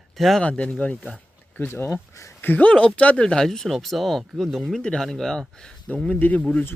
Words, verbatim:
대화가 안 되는 거니까. 그죠? 그걸 업자들 다 해줄 수는 없어. 그건 농민들이 하는 거야. 농민들이 물을 주